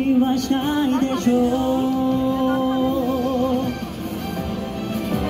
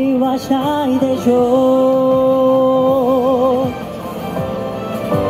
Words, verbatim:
Waschai de jo